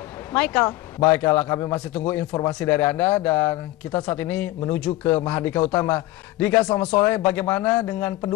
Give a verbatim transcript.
Michael. Baik, Ella, kami masih tunggu informasi dari Anda dan kita saat ini menuju ke Mahardika Utama. Dika, selamat sore. Bagaimana dengan penduduk